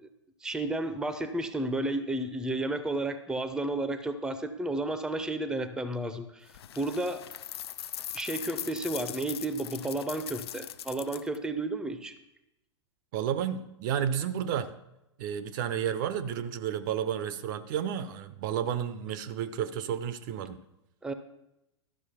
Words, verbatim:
şeyden bahsetmiştin, böyle yemek olarak, boğazdan olarak çok bahsettin. O zaman sana şeyi de denetmem lazım. Burada şey köftesi var. Neydi? Balaban köfte. Balaban köfteyi duydun mu hiç? Balaban yani bizim burada e, bir tane yer var da dürümcü, böyle Balaban restoran diye, ama e, Balaban'ın meşhur bir köftesi olduğunu hiç duymadım.